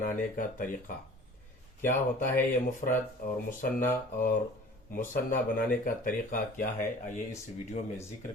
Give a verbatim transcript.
बनाने का तरीका क्या होता है, ये मुफरद और मुसन्ना और मुसन्ना बनाने का तरीका क्या है, ये इस वीडियो में जिक्र